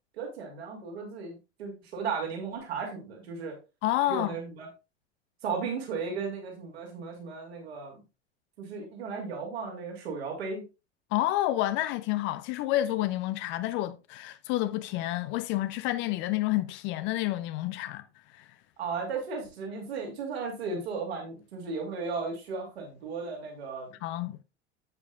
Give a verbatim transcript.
比较简单，比如说自己就手打个柠檬茶什么的，就是用那个什么凿冰锤跟那个什么什么什么那个，就是用来摇晃那个手摇杯。哦，我那还挺好。其实我也做过柠檬茶，但是我做的不甜，我喜欢吃饭店里的那种很甜的那种柠檬茶。啊，但确实你自己就算是自己做的话，你就是也会要需要很多的那个糖。